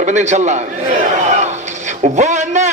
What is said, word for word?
ইনশাআল্লাহ।